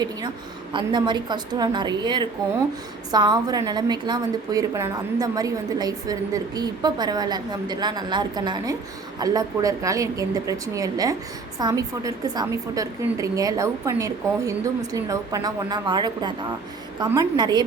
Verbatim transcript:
கேட்டிங்கன்னா அந்த மாதிரி கஷ்டம் நிறைய இருக்கும். சாவுற நிலைமைக்கெலாம் வந்து போயிருப்பேன் நான். அந்த மாதிரி வந்து லைஃப் இருந்திருக்கு. இப்போ பரவாயில்ல, அல்ஹம்துலில்லாஹ் நல்லா இருக்கேன் நான். அல்லாஹ் கூட இருக்கனால எனக்கு எந்த பிரச்சனையும் இல்லை. சாமி ஃபோட்டோ இருக்குது சாமி ஃபோட்டோ இருக்குன்றீங்க. லவ் பண்ணியிருக்கோம், ஹிந்து முஸ்லீம் லவ் பண்ணால் ஒன்றா வாழக்கூடாதா? கமெண்ட் நிறைய